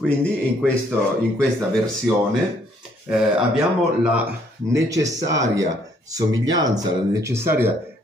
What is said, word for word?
Quindi in, questo, in questa versione eh, abbiamo la necessaria somiglianza, la necessaria